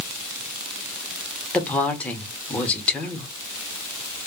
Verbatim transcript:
The parting was eternal.